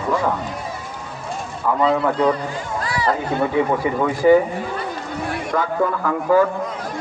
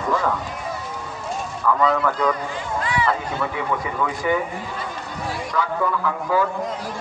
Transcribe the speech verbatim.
আমাৰ মাজত আহি ইতিমধ্যে উপস্থিত হৈছে প্ৰাক্তন সাংসদ